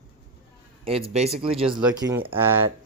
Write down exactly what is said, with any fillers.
It's basically just looking at